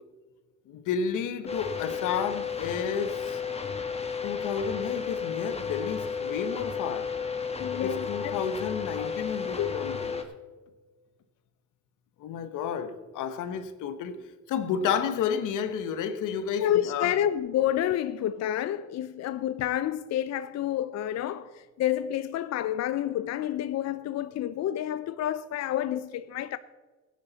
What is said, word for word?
Delhi to Assam is two thousand. Yeah, it is near Delhi. It's way more far. It is two thousand nineteen hundred kilometers. Oh my God, Assam is total. So Bhutan is very near to you, right? So you guys, Yeah, we uh, share a border with Bhutan. If a Bhutan state have to, uh, you know, there's a place called Panbang in Bhutan. If they go have to go Thimphu, they have to cross by our district, my town.